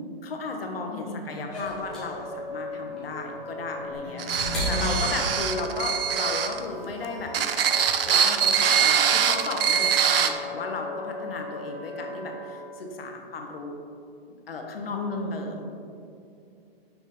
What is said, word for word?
เขาอาจจะมองเห็นศักยภาพว่าเราสามารถทำได้ก็ได้อะไรเงี้ยแต่เราก็แบบคือเราก็เราก็คือไม่ได้แบบเราต้องสอนที่เขาสอนนั่นแหละแต่ว่าเราก็พัฒนาตัวเองด้วยการที่แบบศึกษาความรู้เอ่อข้างนอกเพิ่มเติม